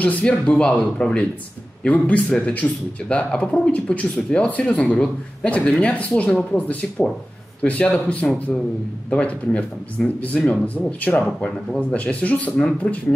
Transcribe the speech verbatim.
уже сверхбывалый управленец, и вы быстро это чувствуете, да, а попробуйте почувствовать. Я вот серьезно говорю, вот, знаете, для меня это сложный вопрос до сих пор. То есть я, допустим, вот, давайте пример, там, без, без имен назову, вчера буквально была задача, я сижу, напротив меня